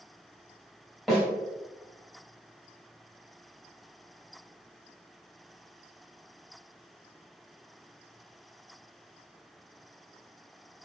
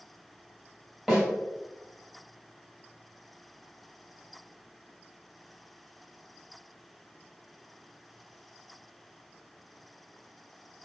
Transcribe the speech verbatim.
(no speech)